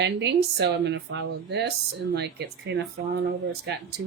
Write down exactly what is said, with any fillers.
bending, so I'm going to follow this, and like it's kind of fallen over, it's gotten too